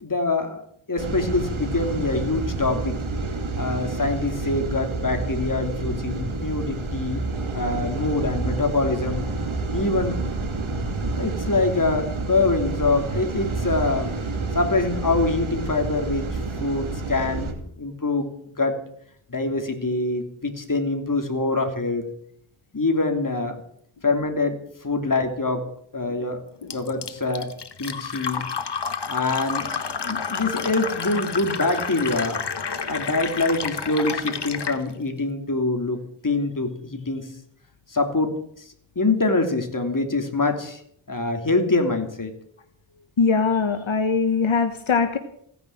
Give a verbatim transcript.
The especially became a huge topic. Uh, scientists say gut bacteria influence immunity, uh, mood, and metabolism. Even it's like a curving, so it, it's uh, surprising how eating fiber-rich foods can improve gut diversity, which then improves overall health. Even uh, fermented food like your uh, your yogurts, uh, kimchi, and this helps build good bacteria. A diet life is slowly shifting from eating to look thin to eating s- support s- internal system, which is much uh, healthier mindset. Yeah, I have started.